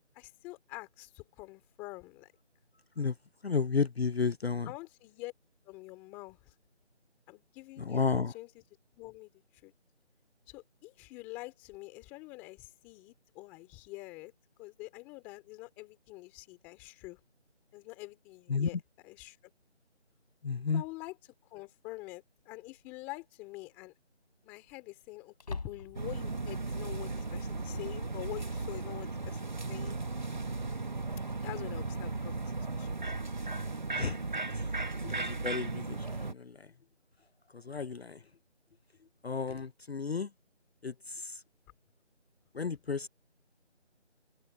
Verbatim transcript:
I still ask to confirm. Like, Kind of kind of weird behavior is that I one? want to hear it from your mouth. I'm giving you the Wow. opportunity to tell me the truth. So if you lie to me, especially when I see it or I hear it, because I know that it's not everything you see that is true. It's not everything you hear Mm-hmm. that is true. So Mm-hmm. I would like to confirm it. And if you lie to me and my head is saying, okay, Bolu, what you heard is not what this person is saying, or what you saw is not what this person is saying, that's when I will start the conversation with you. That's a valid reason she cannot lie. Because why are you lying? Um, to me, it's when the person